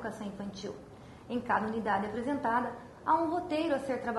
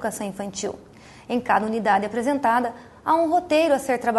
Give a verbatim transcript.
educação infantil. Em cada unidade apresentada, há um roteiro a ser trabalhado